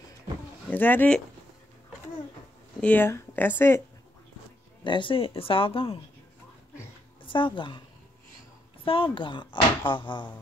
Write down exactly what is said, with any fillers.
Is that it? Yeah, that's it. That's it. It's all gone. It's all gone. It's all gone. Oh, oh, oh.